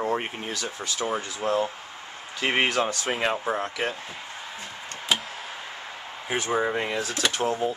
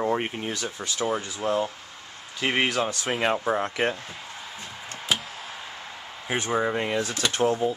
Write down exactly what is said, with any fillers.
or you can use it for storage as well. T V's on a swing out bracket. Here's where everything is. It's a twelve volt